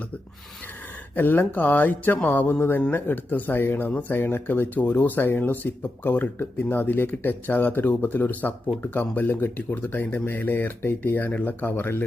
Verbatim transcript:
എല്ലാം കായ്ച്ച മാവുന്ന് തന്നെ എടുത്ത സയണാണ്. സയണൊക്കെ വെച്ച് ഓരോ സയണിലും സിപ്പപ്പ് കവർ ഇട്ട് പിന്നെ അതിലേക്ക് ടച്ച് ആകാത്ത രൂപത്തിൽ ഒരു സപ്പോർട്ട് കമ്പെല്ലാം കെട്ടി കൊടുത്തിട്ട് അതിൻ്റെ മേലെ എയർ ടൈറ്റ് ചെയ്യാനുള്ള കവറെല്ലാം